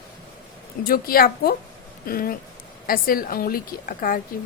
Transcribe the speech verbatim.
जो कि आपको ऐसे उंगली की आकार की